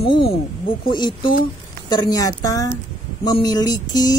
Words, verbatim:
Buku itu ternyata memiliki